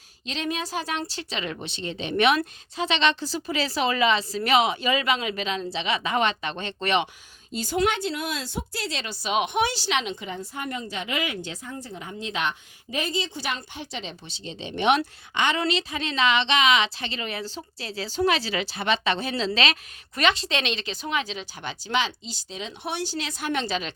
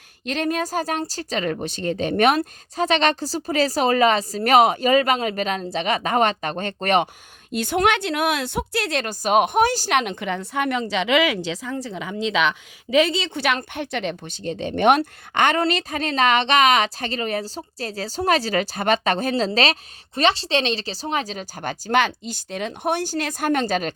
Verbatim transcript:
예레미야 사 장 칠 절을 보시게 되면 사자가 그 수풀에서 올라왔으며 열방을 멸하는 자가 나왔다고 했고요. 이 송아지는 속죄제로서 헌신하는 그런 사명자를 이제 상징을 합니다. 레위기 구 장 팔 절에 보시게 되면 아론이 단에 나아가 자기를 위한 속죄제 송아지를 잡았다고 했는데 구약 시대는 이렇게 송아지를 잡았지만 이 시대는 헌신의 사명자를